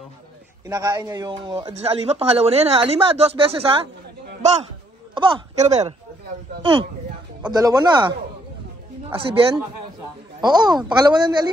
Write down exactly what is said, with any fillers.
Inakain niya yung uh, Alima, pangalawa na yan ha. Alima, dos beses ha. Ba, aba, Kiraber. Mm. O, dalawa na. Asi bien? Oo, pangalawa na ni Alima.